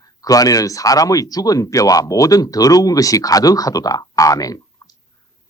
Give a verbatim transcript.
그 안에는 사람의 죽은 뼈와 모든 더러운 것이 가득하도다. 아멘.